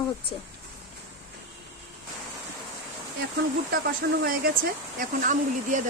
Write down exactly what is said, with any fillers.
হচ্ছে। এখন গুড়টা কষানো হয়ে গেছে, এখন আমগুলি দিয়ে দেব।